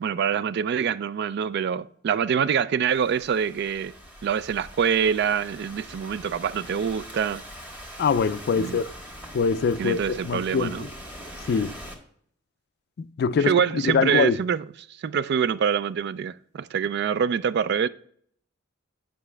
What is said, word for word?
Bueno, para las matemáticas es normal, ¿no? Pero las matemáticas tienen algo, eso de que lo ves en la escuela, en este momento capaz no te gusta. Ah, bueno, puede ser. Puede ser. Tiene todo ese problema, ¿no? Sí. Yo, quiero Yo igual siempre, siempre, siempre fui bueno para la matemática. Hasta que me agarró mi etapa rebelde.